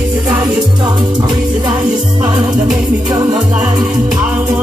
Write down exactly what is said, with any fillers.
Crazy how you talk, crazy how you smile, that made me come alive. I want